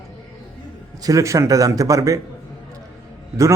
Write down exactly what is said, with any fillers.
সিলেকশনটা জানতে পারবে।